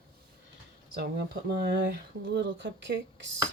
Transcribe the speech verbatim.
So I'm going to put my little cupcakes